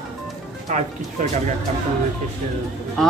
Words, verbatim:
Takipçi verga, verga, tá falando que